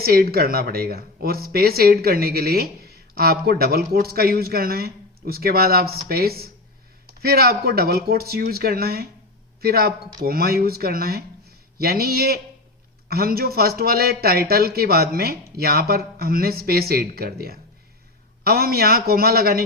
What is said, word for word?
Add करना पड़ेगा, और स्पेस ऐड करने के लिए आपको डबल कोट्स का यूज करना है, उसके बाद आप स्पेस, फिर आपको डबल कोट्स यूज करना है, फिर आपको कोमा यूज करना है। यानी ये हम जो फर्स्ट वाले टाइटल के बाद में यहां पर हमने स्पेस ऐड कर दिया। अब हम यहां कोमा लगाने